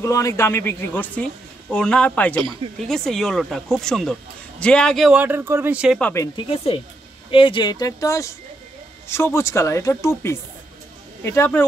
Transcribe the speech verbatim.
এগুলো অনেক দামে বিক্রি করছি, ওড়না আর পায়জামা, ঠিক আছে। ইয়েলোটা খুব সুন্দর, যে আগে অর্ডার করবেন সেই পাবেন, ঠিক আছে। এই যে এটা একটা সবুজ কালার, এটা টু পিস, এটা আপনার